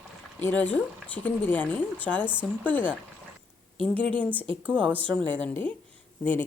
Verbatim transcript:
ఈరోజు చికెన్ బిర్యానీ చాలా సింపుల్గా, ఇంగ్రీడియంట్స్ ఎక్కువ అవసరం లేదండి. దీనికి